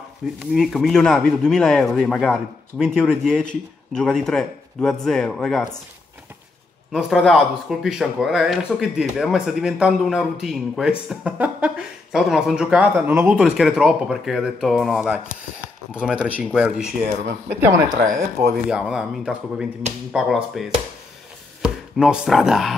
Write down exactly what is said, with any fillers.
mica milionario, vedo duemila euro, dei magari, su venti euro e dieci, giocati tre, due a zero, ragazzi. Nostradamus, colpisce ancora, eh, non so che dire, ormai sta diventando una routine questa. Stavolta me la sono giocata, non ho voluto rischiare troppo perché ho detto no dai, non posso mettere cinque euro, dieci euro, mettiamone tre e poi vediamo, dai, mi intasco quei venti, mi pago la spesa. Nostradamus.